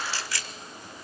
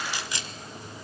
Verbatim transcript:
(no speech)